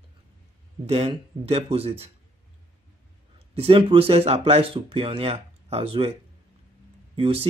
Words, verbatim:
then deposit. The same process applies to Payoneer as well. You see